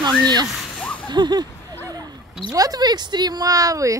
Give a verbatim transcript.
А мне. Вот вы экстремалы.